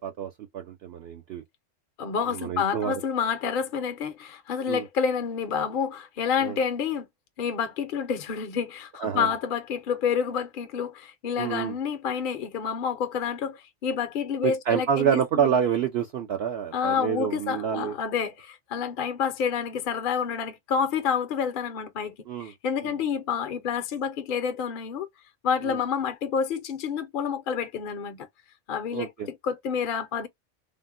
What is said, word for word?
పాత వాస్తులు పడుంటాయి మన ఇంటివి. అబ్బా! హ్మ్. అసలు మన పాత ఇంట్లో వాళ్ళు వస్తువులు మా టెర్రస్ మీదయితే అసలు హ్మ్. లెక్కలేనన్ని బాబు. ఎలా హ్మ్. అంటే అండి, ఈ బకెట్లుంటాయి చూడండి. ఆహా! పాత బకెట్లు, పెరుగు బకెట్లు ఇలాగ హ్మ్. హ్మ్. అన్నీ పైనే. ఇక మా అమ్మ ఒక్కొక్క దాంట్లో ఈ బకెట్లు మీకు వేస్ట్ టైమ్ పాస్ అయ్యేలాగా ఏం గానప్పుడు చేస్తుంది అలాగ వెళ్లి చూస్తుంటారా? ఆ! పైనేదో ఊకే స అ ఉండాలి అదే. అలా టైమ్ పాస్ చేయడానికి, సరదాగా ఉండడానికి కాఫీ తాగుతూ వెళ్తాననమాట పైకి. హ్మ్. హ్మ్. ఎందుకంటే ఈ పా ఈ ప్లాస్టిక్ బకెట్లు ఏదైతే ఉన్నాయో, వాటిలో హ్మ్. మా అమ్మ మట్టి పోసి చిన్న చిన్న పూల మొక్కలు పెట్టిందనమాట. అవి ఓకే. లేకపోతే కొత్తిమీర, పది